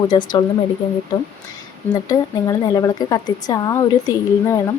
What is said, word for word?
പൂജാ സ്റ്റോളിൽ നിന്ന് മേടിക്കാൻ കിട്ടും. എന്നിട്ട് നിങ്ങൾ നിലവിളക്ക് കത്തിച്ച് ആ ഒരു തീയിൽ നിന്ന് വേണം